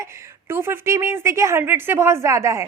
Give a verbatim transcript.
to fifty means देखिए hundred से बहुत ज़्यादा है,